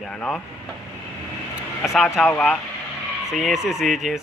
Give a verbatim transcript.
ညာနော်အစားချောက်ကစရင်စစ်စေးချင်း